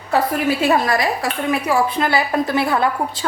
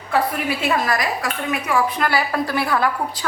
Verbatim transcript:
कसुरी मेथी घालणार आहे. कसुरी मेथी ऑप्शनल आहे, पण तुम्ही घाला, खूप छान